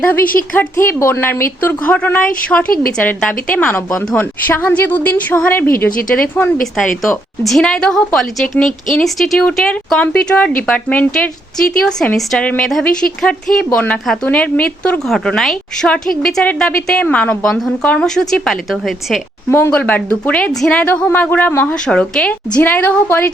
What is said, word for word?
মেধাবী শিক্ষার্থী বন্যার মৃত্যুর ঘটনায় সঠিক বিচারের দাবিতে মানববন্ধন। শাহানজিদ উদ্দিন সোহানের ভিডিও চিত্রে দেখুন বিস্তারিত। ঝিনাইদহ পলিটেকনিক ইনস্টিটিউটের কম্পিউটার ডিপার্টমেন্টের তৃতীয় সেমিস্টারের মেধাবী শিক্ষার্থী বন্যা খাতুনের মৃত্যুর ঘটনায় সঠিক বিচারের দাবিতে মানববন্ধন কর্মসূচি পালিত হয়েছে। মঙ্গলবার দুপুরে ঝিনাইদহ মাগুরা মহাসড়কে ঝিনাইদহ